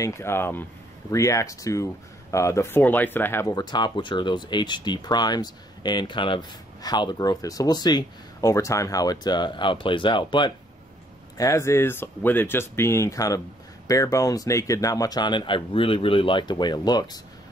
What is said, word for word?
think um, reacts to uh, the four lights that I have over top, which are those H D primes, and kind of how the growth is. So we'll see over time how it uh, how it plays out. But as is, with it just being kind of bare bones, naked, not much on it, I really really like the way it looks.